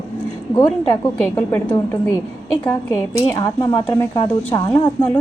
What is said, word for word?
గోరింటాకు కేకలు పెడుతూ ఉంటుంది. ఇక కేపీ ఆత్మ మాత్రమే కాదు చాలా ఆత్మలు